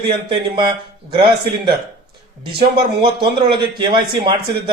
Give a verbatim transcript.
ನಿಮ್ಮ ಗೃಹ cylinder December ಮೂವತ್ತೊಂದರೊಳಗೆ KYC ಮಾಡಿಸದಿದ್ದ